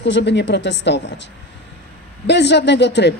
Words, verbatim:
żeby nie protestować. Bez żadnego trybu.